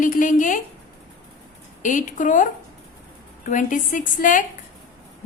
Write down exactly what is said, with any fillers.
लिख लेंगे eight crore twenty six lakh